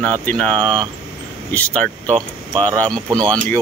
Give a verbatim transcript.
natin na uh, i-start to para mapunuan yung